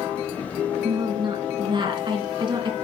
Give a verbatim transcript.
No, not that. I, I don't... I